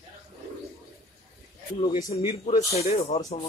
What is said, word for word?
location মিরপুরের সাইডে হওয়ার সম্ভাবনা